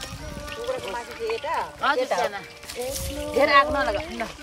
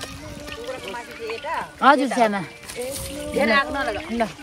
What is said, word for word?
हजुर सामा ल